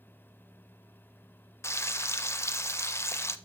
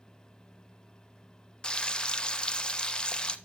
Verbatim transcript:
(no speech)